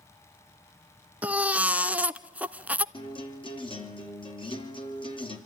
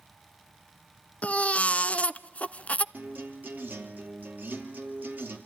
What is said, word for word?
(no speech)